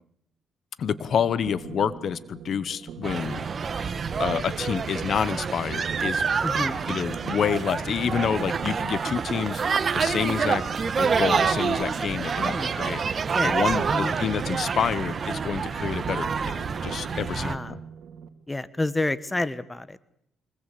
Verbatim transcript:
the quality of work that is produced when uh, a team is not inspired is Mhm. you know, way less. E even though, like, you could give two teams the same exact goal, the same exact game, right? The one the team that's inspired is going to create a better game, just every single Ah, yeah, 'cause they're excited about it.